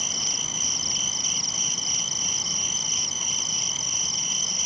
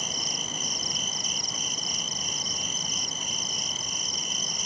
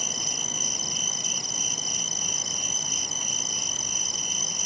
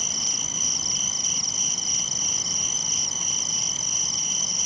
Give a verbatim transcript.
(no speech)